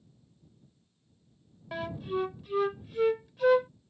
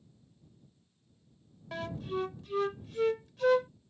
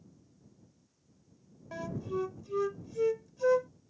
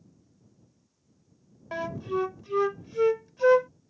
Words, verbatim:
(no speech)